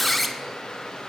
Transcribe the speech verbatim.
(no speech)